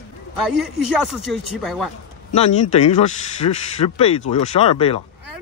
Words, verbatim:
啊，一一下子就几百万。那您等于说十十倍左右，十二倍了。